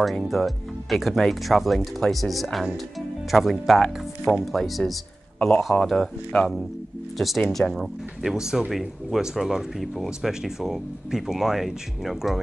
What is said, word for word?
worrying that it could make travelling to places and travelling back from places a lot harder, um, just in general. It will still be worse for a lot of people, especially for people my age, you know, growing